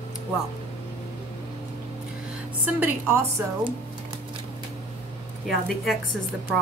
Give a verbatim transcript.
Well, somebody also, yeah, the X is the problem.